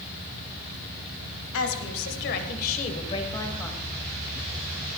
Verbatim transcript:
As for your sister, I think she will break my heart.